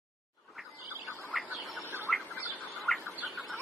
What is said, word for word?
(no speech)